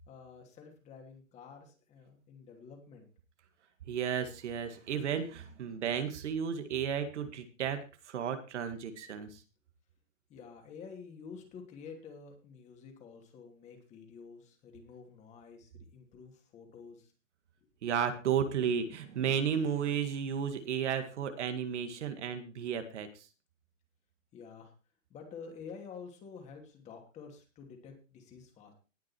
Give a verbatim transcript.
uh, self-driving cars uh, in development. Yes, yes. Even banks use A I to detect fraud transactions. Yeah, A I used to create uh, music, also make videos, remove noise, re- improve photos. Yeah, totally. Many movies use A I for animation and V F X. Yeah, but uh, A I also helps doctors to detect disease fast.